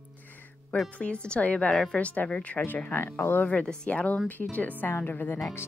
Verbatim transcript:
We're pleased to tell you about our first ever treasure hunt all over the Seattle and Puget Sound over the next